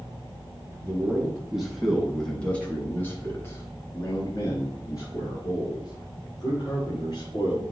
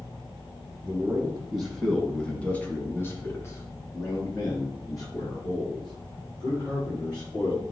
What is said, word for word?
The world is filled with industrial misfits, round men in square holes. Good carpenters spoil